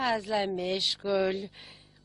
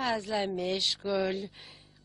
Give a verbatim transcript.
Fazla meşgul.